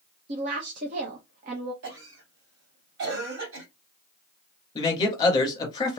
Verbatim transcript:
He lashed his tail and walked. We may give others a preference.